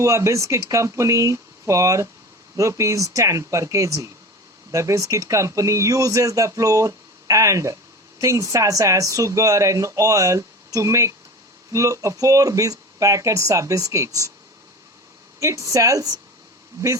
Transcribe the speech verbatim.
to a biscuit company for rupees ten per kg. The biscuit company uses the flour and things such as sugar and oil to make four packets of biscuits. It sells bis